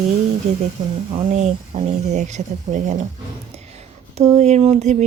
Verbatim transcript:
এই যে দেখুন অনেক পানি যে একসাথে পড়ে গেল। তো এর মধ্যে